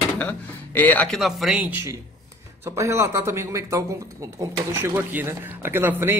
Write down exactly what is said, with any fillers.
né? É, aqui na frente, só para relatar também como é que tá o computador chegou aqui, né? Aqui na frente